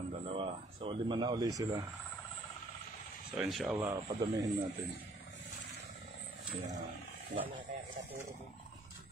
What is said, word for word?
Ang dalawa. So lima na uli sila. So inshallah padamihin natin. Ayan.